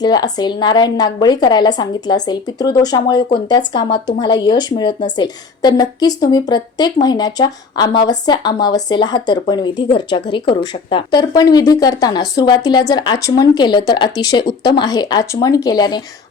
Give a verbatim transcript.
सांगितलेलं असेल, नारायण नागबळी करायला सांगितलं असेल, पितृदोषामुळे कोणत्याच कामात तुम्हाला यश मिळत नसेल तर नक्कीच तुम्ही प्रत्येक महिन्याच्या अमावस्या अमावस्येला हा तर्पण विधी घरच्या घरी करू शकता। तर्पण विधी करताना सुरुवातीला जर आचमन केलं तर अतिशय उत्तम आहे। आचमन केल्याने